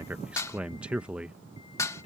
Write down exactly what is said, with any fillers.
exclaimed tearfully.